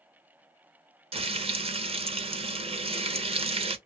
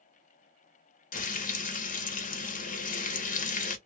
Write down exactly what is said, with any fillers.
(no speech)